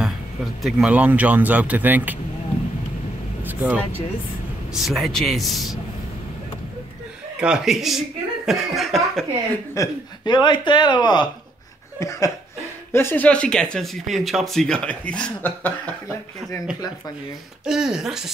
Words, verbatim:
Gotta dig my long johns out, I think. Let's go. Sledges. Sledges. Guys. You're gonna take your back in. You like that or what? This is what she gets when she's being chopsy, guys. Look, it's in fluff on you. Ugh, that's a